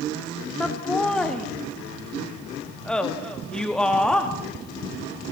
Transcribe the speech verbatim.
But boy! Oh, you are?